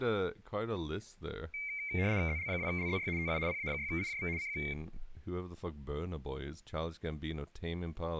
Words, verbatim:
a quite a list there. Yeah. I'm I'm looking that up now. Bruce Springsteen, whoever the fuck Burna Boy is, Childish Gambino, Tame Impala.